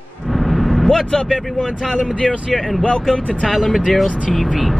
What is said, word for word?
What's up everyone, Tyler Medeiros here, and welcome to Tyler Medeiros T V.